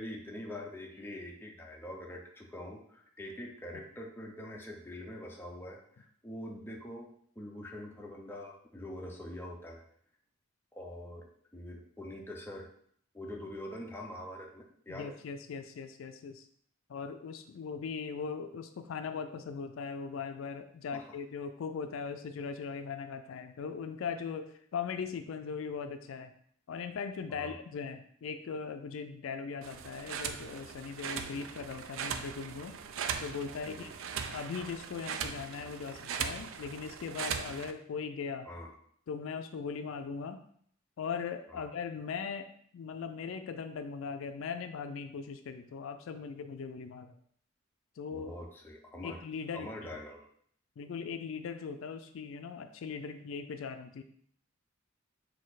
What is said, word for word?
इतनी बार देख ली, एक एक डायलॉग रट चुका हूँ, एक एक कैरेक्टर को एकदम ऐसे दिल में बसा हुआ है। वो देखो कुलभूषण खरबंदा जो रसोइया होता है, और फिर पुनीत सर वो जो दुर्योधन था महाभारत में, याद yes yes yes yes yes yes. और उस वो भी वो उसको खाना बहुत पसंद होता है, वो बार बार है? जाके जो कुक होता है उससे चुरा चुरा के खाना खाता है, तो उनका जो कॉमेडी सीक्वेंस है वो भी बहुत अच्छा है। और इनफैक्ट जो हाँ डायलॉग्स हैं, एक अ, मुझे डायलॉग याद आता है जब अ, सनी देओल ब्रीफ कर रहा होता है इंटरव्यू को, तो बोलता है कि अभी जिसको यहाँ से जाना है वो जा सकता है, लेकिन इसके बाद अगर कोई गया हाँ तो मैं उसको गोली मार दूंगा। और हाँ अगर मैं मतलब मेरे एक कदम डगमगा गया, मैंने भागने की कोशिश करी, तो आप सब मिलके मुझे गोली मारो। तो बहुत सही, अमर एक लीडर, अमर डायलॉग। बिल्कुल एक लीडर जो होता है उसकी यू नो अच्छे लीडर की यही पहचान होती है।